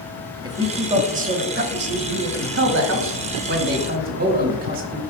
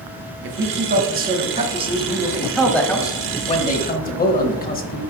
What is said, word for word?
If we keep up the sort of practices, we will compel the House, when they come to vote on the Constitution,